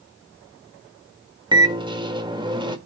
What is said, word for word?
(no speech)